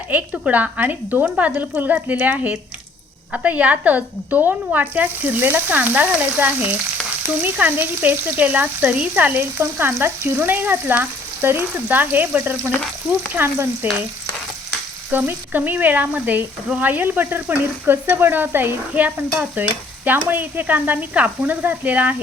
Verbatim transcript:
एक तुकडा आणि दोन बाजूला फूल घातलेले आहेत. आता यातच दोन वाट्या चिरलेला कांदा घालायचा आहे. तुम्ही कांद्याची पेस्ट केला तरी चालेल, पण कांदा चिरूनही घातला तरीसुद्धा हे बटर पनीर खूप छान बनते. कमीत कमी वेळामध्ये रॉयल बटर पनीर कसं बनवता येईल हे आपण पाहतोय. त्यामुळे इथे कांदा मी कापूनच घातलेला आहे.